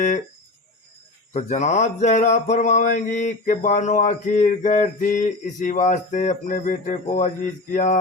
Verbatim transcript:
तो जनाब ज़हरा फरमावेंगी कि बानो आखिर गैर थी, इसी वास्ते अपने बेटे को अजीज किया।